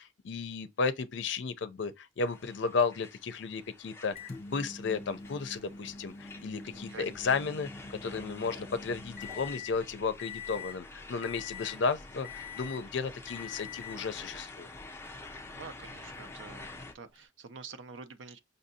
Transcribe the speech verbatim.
И по этой причине, как бы, я бы предлагал для таких людей какие-то быстрые там курсы, допустим, или какие-то экзамены, которыми можно подтвердить диплом и сделать его аккредитованным. Но на месте государства, думаю, где-то такие инициативы уже существуют. Да, конечно, это это, с одной стороны, вроде бы не